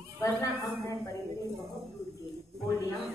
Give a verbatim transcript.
वरना हम हैं परिधि बहुत दूर के। बोलिए